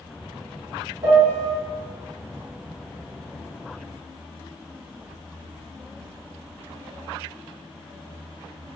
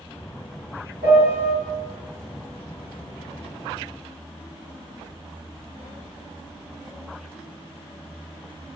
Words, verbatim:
(no speech)